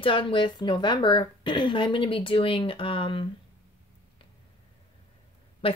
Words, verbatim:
done with November, I'm going to be doing um, my